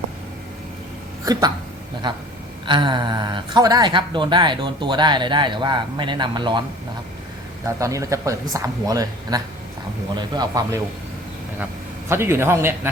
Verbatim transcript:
ขึ้นต่ำนะครับอ่าเข้าได้ครับโดนได้โดนตัวได้อะไรได้แต่ว่าไม่แนะนำมันร้อนนะครับแล้วตอนนี้เราจะเปิดถึงสามหัวเลยนะสามหัวเลยเพื่อเอาความเร็วนะครับเขาจะอยู่ในห้องนี้นะ